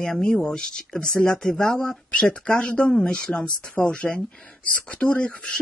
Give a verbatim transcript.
Moja miłość wzlatywała przed każdą myślą stworzeń, z których